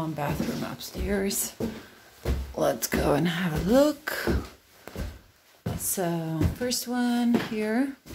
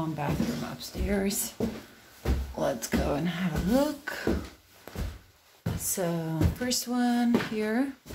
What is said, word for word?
Bathroom upstairs. Let's go and have a look. So first one here.